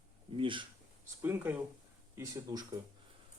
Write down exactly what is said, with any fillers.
між спинкою і сідушкою.